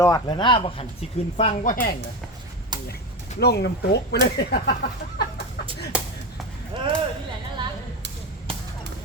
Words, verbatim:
รอดเลยนะบางขันสิคืนฟังก็แห้งเลยลงน้ำตกไปเลยเออนี่แหละน่ารัก